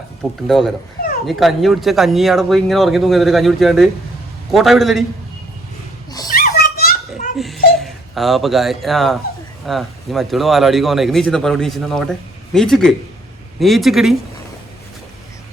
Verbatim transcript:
പുട്ടിൻ്റെ പകരം നീ കഞ്ഞി കുടിച്ച കഞ്ഞി അവിടെ പോയി ഇങ്ങനെ ഉറങ്ങി തൂങ്ങിയത് കഞ്ഞി കുടിച്ചാണ്ട് കോട്ട വിടില്ലടി. ആ അപ്പൊ ആ ആ നീ മറ്റോള് വാലാടിക്ക് പോകാനായിരിക്കും. നീച്ചിന്ന് പറഞ്ഞോട്ട് നീച്ചിന്ന് നോക്കട്ടെ. നീച്ചിക്ക് നീച്ചിക്കടി